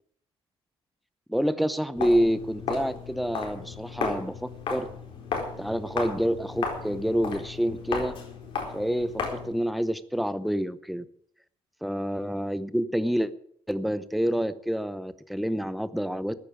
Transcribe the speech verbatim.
بقول لك يا صاحبي، كنت قاعد كده بصراحة بفكر. انت عارف اخوك جاله اخوك جاله قرشين كده. فايه فكرت ان انا عايز اشتري عربية وكده. فقلت اجي لك بقى، انت ايه رأيك كده تكلمني عن افضل العربيات